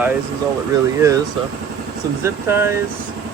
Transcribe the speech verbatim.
Ties is all it really is. So some zip ties,